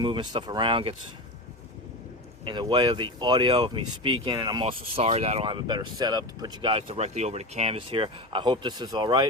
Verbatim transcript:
moving stuff around gets in the way of the audio of me speaking, and I'm also sorry that I don't have a better setup to put you guys directly over the canvas here. I hope this is all right.